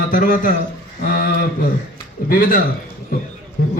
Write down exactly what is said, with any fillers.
తర్వాత వివిధ